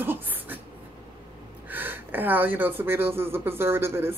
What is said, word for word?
vegetables. And how, you know, tomatoes is a preservative and it